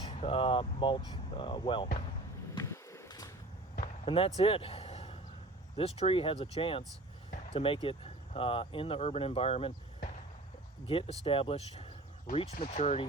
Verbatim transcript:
uh, mulch uh, well. And that's it. This tree has a chance to make it uh, in the urban environment, get established, reach maturity,